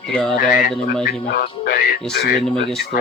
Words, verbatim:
ಆರಾಧನೆ ಮಹಿಮೆ ಯೇಸುವೆ ನಿಮಗೆ ಸ್ತೋತ್ರ.